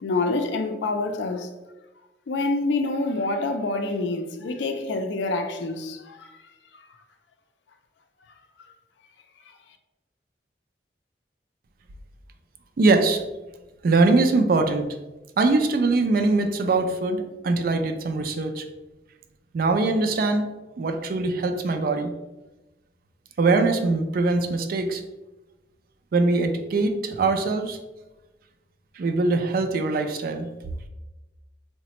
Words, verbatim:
Knowledge empowers us. When we know what our body needs, we take healthier actions. Yes, learning is important. I used to believe many myths about food until I did some research. Now I understand what truly helps my body. Awareness m- prevents mistakes. When we educate ourselves, we build a healthier lifestyle.